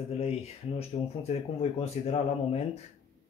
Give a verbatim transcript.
de lei, nu știu, în funcție de cum voi considera la moment.